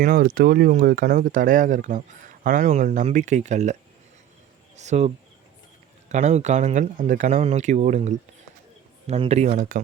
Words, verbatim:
ஏன்னா ஒரு தோல்வி உங்கள் கனவுக்கு தடையாக இருக்கலாம், ஆனால் உங்கள் நம்பிக்கைக்கு அல்ல. ஸோ கனவு காணுங்கள், அந்த கனவை நோக்கி ஓடுங்கள். நன்றி, வணக்கம்.